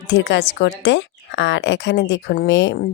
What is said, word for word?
ধীর কাজ করতে। আর এখানে দেখুন মেয়ে